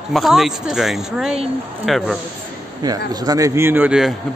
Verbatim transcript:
magneettrein ever. Ja, dus we gaan even hier door de